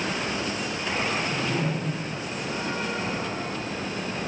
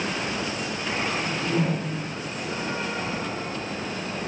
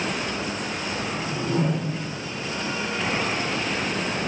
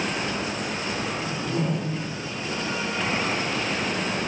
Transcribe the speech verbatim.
(no speech)